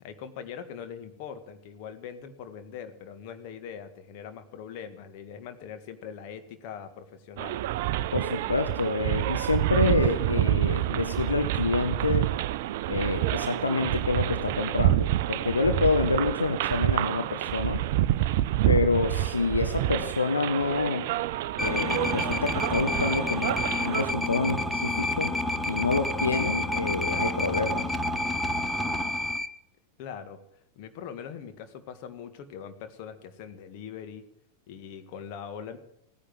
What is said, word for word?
Hay compañeros que no les importan, que igual venden por vender, pero no es la idea, te genera más problemas. La idea es mantener siempre la ética profesional. Por supuesto, eh, siempre eh, decirle al cliente eh, exactamente qué es lo que está comprando. Porque yo le puedo vender mucho mensajes a una persona, pero si esa persona no Claro, a mí por lo menos en mi caso pasa mucho que van personas que hacen delivery y con la ola